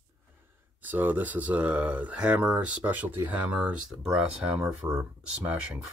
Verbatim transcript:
So this is a hammer, specialty hammers, the brass hammer for smashing